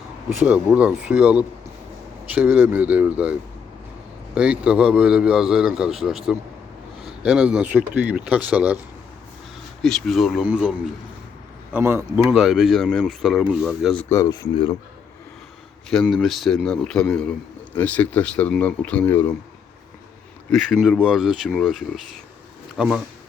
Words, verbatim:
Bu sefer buradan suyu alıp çeviremiyor devir daim. Ben ilk defa böyle bir arızayla karşılaştım. En azından söktüğü gibi taksalar hiçbir zorluğumuz olmayacak. Ama bunu dahi beceremeyen ustalarımız var. Yazıklar olsun diyorum. Kendi mesleğimden utanıyorum. Meslektaşlarımdan utanıyorum. Üç gündür bu arıza için uğraşıyoruz. Ama